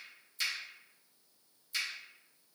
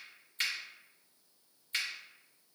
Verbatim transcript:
(no speech)